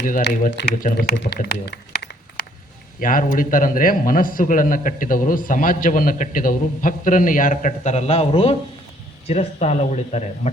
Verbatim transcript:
ಇವತ್ತು ಸಿಗೋ ಚನ್ನಬಸವಪಟ್ಟದೇವರು ಯಾರು ಉಳಿತಾರಂದರೆ ಮನಸ್ಸುಗಳನ್ನು ಕಟ್ಟಿದವರು, ಸಮಾಜವನ್ನು ಕಟ್ಟಿದವರು, ಭಕ್ತರನ್ನು ಯಾರು ಕಟ್ತಾರಲ್ಲ ಅವರು ಚಿರಸ್ಥಾಲ ಉಳಿತಾರೆ.